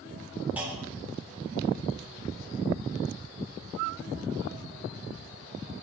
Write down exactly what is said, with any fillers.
(no speech)